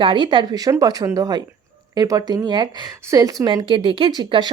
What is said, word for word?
গাড়ি তার ভীষণ পছন্দ হয়। এরপর তিনি এক সেলসম্যানকে ডেকে জিজ্ঞাসা